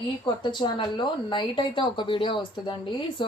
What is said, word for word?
ఈ కొత్త ఛానల్లో నైట్ అయితే ఒక వీడియో వస్తుందండి. సో